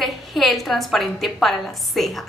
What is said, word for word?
gel transparente para la ceja.